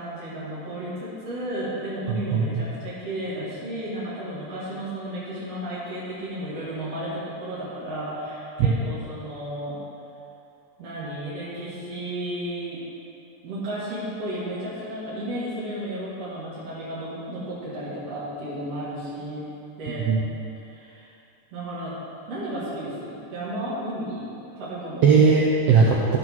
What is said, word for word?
ちが残りつつ、でも海もめちゃくちゃ綺麗だし、なんか多分昔のその歴史の背景的にもいろいろ回れたところだから、結構その、何、歴史、昔っぽい、めちゃくちゃなんかイメージするようなヨーロッパの街並みがの残ってたりとかっていうのもあるし、で、だから何が好きです？山、海、食べ物？えー、え、なんか